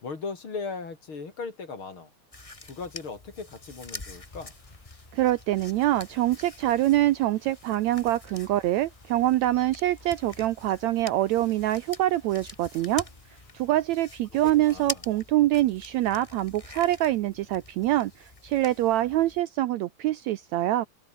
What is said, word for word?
뭘 더 신뢰해야 할지 헷갈릴 때가 많아. 두 가지를 어떻게 같이 보면 좋을까? 그럴 때는요, 정책 자료는 정책 방향과 근거를, 경험담은 실제 적용 과정의 어려움이나 효과를 보여주거든요. 두 가지를 비교하면서 그렇구나. 공통된 이슈나 반복 사례가 있는지 살피면 신뢰도와 현실성을 높일 수 있어요.